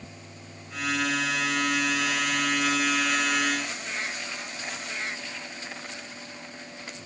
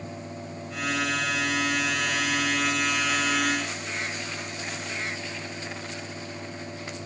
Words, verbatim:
(no speech)